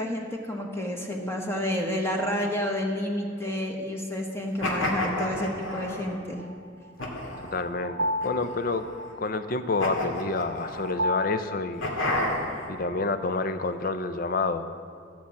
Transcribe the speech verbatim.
Hay gente como que se pasa de, de la raya o del límite y ustedes tienen que manejar todo ese tipo de gente. Totalmente. Bueno, pero con el tiempo aprendí a sobrellevar eso y, y también a tomar el control del llamado.